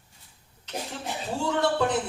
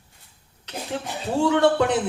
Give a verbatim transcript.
पूर्णपणे